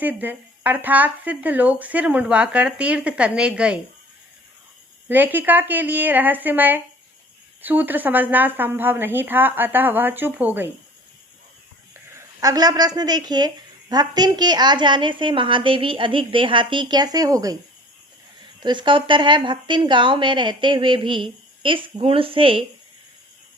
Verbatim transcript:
सिद्ध अर्थात सिद्ध लोग सिर मुंडवाकर तीर्थ करने गए। लेखिका के लिए रहस्यमय सूत्र समझना संभव नहीं था, अतः वह चुप हो गई। अगला प्रश्न देखिए, भक्तिन के आ जाने से महादेवी अधिक देहाती कैसे हो गई? तो इसका उत्तर है, भक्तिन गांव में रहते हुए भी इस गुण से